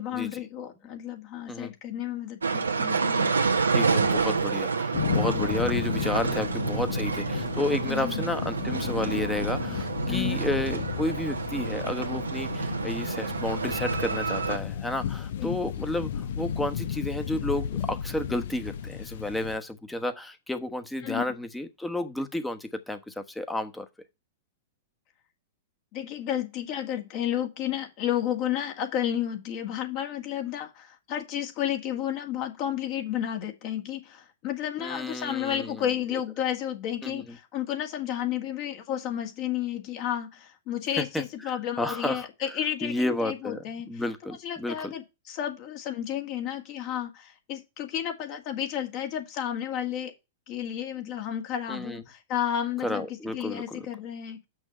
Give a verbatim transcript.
जी, boundary जी। को मतलब हाँ, हुँ, हुँ। सेट करने में मदद करता है। ठीक है, बहुत बढ़िया, बहुत बढ़िया और ये जो विचार थे आपके बहुत सही थे। तो एक मेरा आपसे ना अंतिम सवाल ये रहेगा कि हुँ, अ, कोई भी व्यक्ति है अगर वो अपनी ये सेस बाउंड्री सेट करना चाहता है, है ना? तो हुँ, मतलब वो कौन-सी चीज़ें हैं जो लोग अक्सर गलती करते हैं? जैसे पहले मैंने आपसे पूछा था कि आपको कौन-सी चीज़ ध्यान हुँ। रखनी चाहिए, तो लोग गलती कौन-सी करते हैं आपके हिसाब से आम तौर पे? देखिए, गलती क्या करते हैं लोग कि ना लोगों को ना अकल नहीं होती है। बार-बार मतलब ना हर चीज़ को लेके वो ना बहुत कॉम्प्लिकेट बना देते हैं कि मतलब ना जो सामने वाले को कोई हम्म, सही लोग कहा। तो ऐसे होते हैं हुँ, कि हुँ, हुँ। उनको ना समझाने पे भी वो समझते नहीं है कि हाँ, मुझे इस चीज़ से प्रॉब्लम हो रही है। हाँ, इ ये इरिटेटिंग बात टाइप है। होते हैं। तो बिल्कुल, मुझे लगता है बिल्कुल। अगर सब समझेंगे ना कि हाँ, इस क्योंकि ना पता तभी चलता है जब सामने वाले के लिए मतलब हम हुँ, खराब हों हुँ। या हम मतलब खराब, किसी के बिल्कुल, लिए बिल्कुल, ऐसे कर बिल्कुल। रहे हैं।